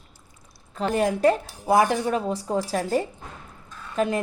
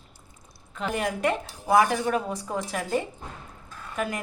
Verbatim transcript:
కావాలి అంటే వాటర్ కూడా పోసుకోవచ్చు అండి. కానీ